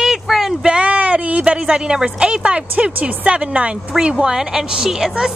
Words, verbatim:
friend Betty. Betty's I D number is eight five two two seven nine three one, and she is a